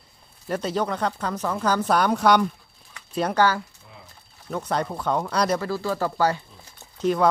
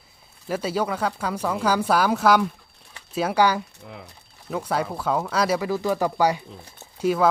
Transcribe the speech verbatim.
แล้วแต่ยกนะครับคำสองคำสามคำเสียงกลางนกสายภูเขาอ่ะเดี๋ยวไปดูตัวต่อไปทีว่า